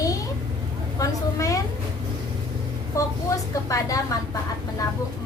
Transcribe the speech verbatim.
Konsumen fokus kepada manfaat menabung